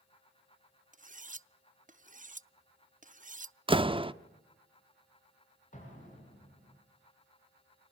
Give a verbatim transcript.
(no speech)